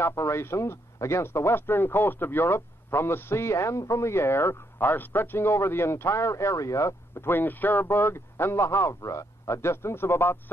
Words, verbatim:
Operations against the western coast of Europe from the sea and from the air are stretching over the entire area between Cherbourg and Le Havre, a distance of about